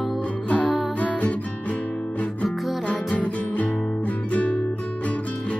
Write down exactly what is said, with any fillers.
(no speech)